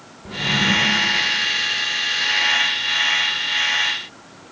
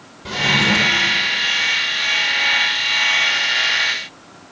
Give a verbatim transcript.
(no speech)